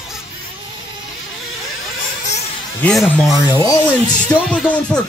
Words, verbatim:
Get a Mario. Oh, and Stober going for